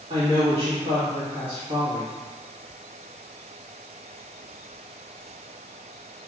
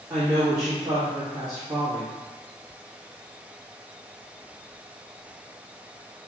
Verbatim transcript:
I know what you thought of her past folly.